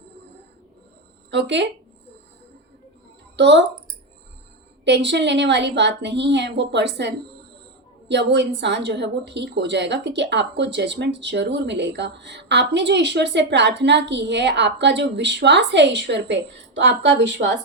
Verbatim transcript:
Okay, तो tension लेने वाली बात नहीं है, वो पर्सन या वो इंसान जो है वो ठीक हो जाएगा, क्योंकि आपको जजमेंट जरूर मिलेगा। आपने जो ईश्वर से प्रार्थना की है, आपका जो विश्वास है ईश्वर पे, तो आपका विश्वास